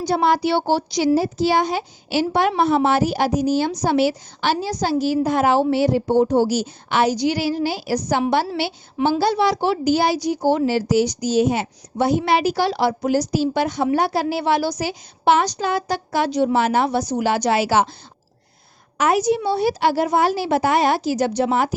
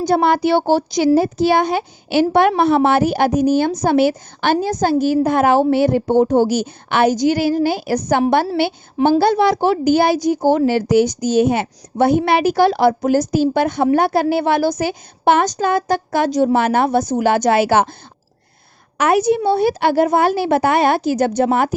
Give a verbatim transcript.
जमातियों को चिन्हित किया है। इन पर महामारी अधिनियम समेत अन्य संगीन धाराओं में रिपोर्ट होगी। आईजी रेंज ने इस संबंध में मंगलवार को डीआईजी को निर्देश दिए हैं। वही मेडिकल और पुलिस टीम पर हमला करने वालों से पाँच लाख तक का जुर्माना वसूला जाएगा। आईजी मोहित अग्रवाल ने बताया कि जब जमाती